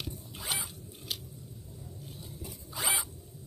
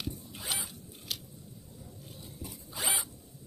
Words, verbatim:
(no speech)